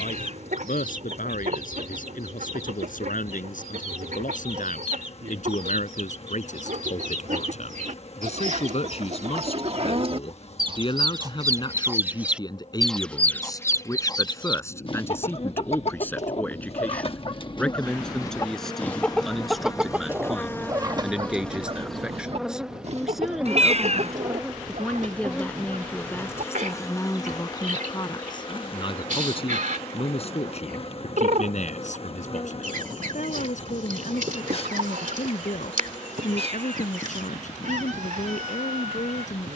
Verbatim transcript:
I burst the barriers of his inhospitable surroundings until he blossomed out into America's greatest pulpit orator. The social virtues must, therefore, be allowed to have a natural beauty and amiableness, which, at first, antecedent to all precept or education, recommends them to the esteem of uninstructed mankind, and engages their affections. We're soon in the open country, if one may give that name to a vast extent of mounds of volcanic products. Neither poverty nor misfortune keep Linnaeus from his botany. Farewell was quoting the unexpected strain of a heavy bill, in which everything was pledged, even to the very air we breathed and the